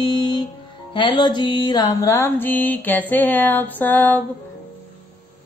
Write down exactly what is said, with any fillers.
Hello जी, राम राम जी, कैसे हैं आप सब।